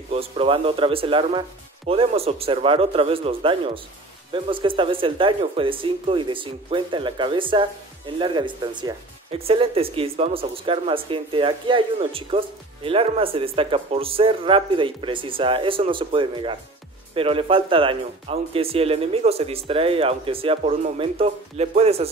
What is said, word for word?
Probando otra vez el arma, podemos observar otra vez los daños. Vemos que esta vez el daño fue de cinco y de cincuenta en la cabeza en larga distancia. Excelentes kills, vamos a buscar más gente. Aquí hay uno, chicos. El arma se destaca por ser rápida y precisa, eso no se puede negar. Pero le falta daño, aunque si el enemigo se distrae, aunque sea por un momento, le puedes hacer